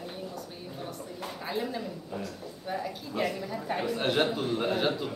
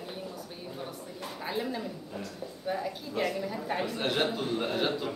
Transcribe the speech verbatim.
مصريين فلسطينيين اتعلمنا منهم، فاكيد يعني مهد تعليم. بس اجدتوا اجدتوا